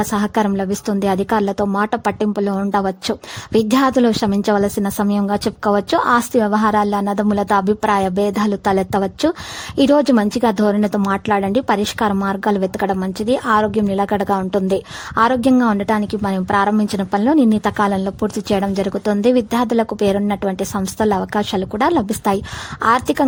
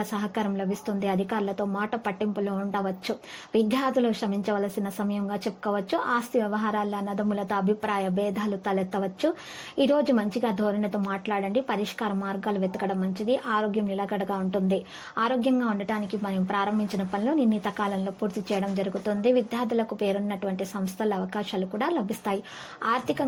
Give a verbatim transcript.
సహకారం లభిస్తుంది. అధికారులతో మాట పట్టింపులు ఉండవచ్చు. విద్యార్థులు శ్రమించవలసిన సమయంగా చెప్పుకోవచ్చు. ఆస్తి వ్యవహారాల్లో అన్నదమ్ములతో అభిప్రాయ భేదాలు తలెత్తవచ్చు. ఈ రోజు మంచిగా ధోరణితో మాట్లాడండి. పరిష్కార మార్గాలు వెతకడం మంచిది. ఆరోగ్యం నిలకడగా ఉంటుంది. ఆరోగ్యంగా ఉండటానికి మనం ప్రారంభించిన పనులు నిర్ణీత కాలంలో పూర్తి చేయడం జరుగుతుంది. విద్యార్థులకు పేరున్నటువంటి సంస్థల అవకాశాలు కూడా లభిస్తాయి. ఆర్థిక